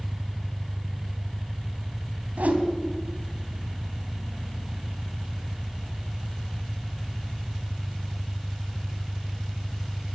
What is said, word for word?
(no speech)